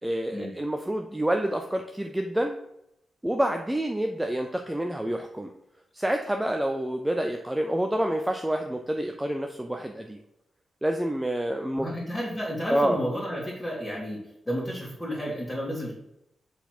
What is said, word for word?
آآ إمم. المفروض يولِّد أفكار كتير جدًا، وبعدين يبدأ ينتقي منها ويحكم. ساعتها بقى لو بدأ يقارن هو طبعًا ما ينفعش واحد مبتدئ يقارن نفسه بواحد قديم، لازم ما مب أنت عارف بقى أنت عارف إن آه. الموضوع ده على فكرة يعني ده منتشر في كل حاجة، أنت لو نازل